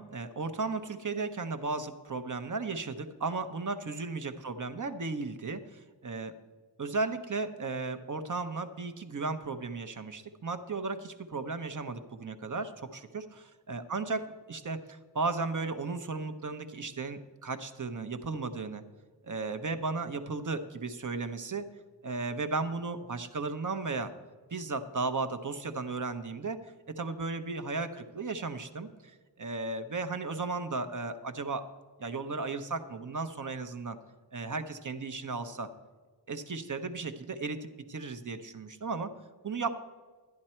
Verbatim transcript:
E, ortalama Türkiye'deyken de bazı problemler yaşadık ama bunlar çözülmeyecek problemler değildi. E, özellikle e, ortağımla bir iki güven problemi yaşamıştık. Maddi olarak hiçbir problem yaşamadık bugüne kadar çok şükür. E, ancak işte bazen böyle onun sorumluluklarındaki işlerin kaçtığını, yapılmadığını e, ve bana yapıldı gibi söylemesi e, ve ben bunu başkalarından veya bizzat davada, dosyadan öğrendiğimde e tabii böyle bir hayal kırıklığı yaşamıştım. Eee, ve hani o zaman da eee, acaba ya yolları ayırsak mı? Bundan sonra en azından eee, herkes kendi işini alsa eski işleri de bir şekilde eritip bitiririz diye düşünmüştüm ama bunu yap